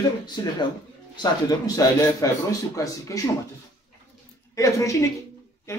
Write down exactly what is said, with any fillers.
silicone, satodon, sale, fibrosis, calcification, etrogenic